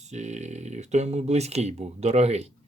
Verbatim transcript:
хто йому близький був, дорогий.